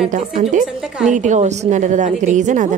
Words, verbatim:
అంటే నీట్గా వస్తుందంటారు. దానికి రీజన్ అదే.